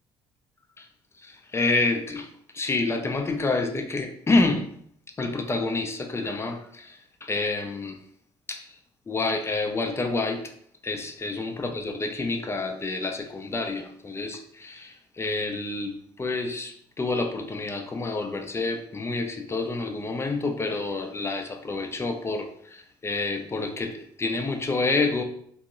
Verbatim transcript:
Eh, sí, la temática es de que el protagonista, que se llama em, Whi- eh, Walter White, es, es un profesor de química de la secundaria. Entonces, él pues tuvo la oportunidad como de volverse muy exitoso en algún momento, pero la desaprovechó por, eh, porque tiene mucho ego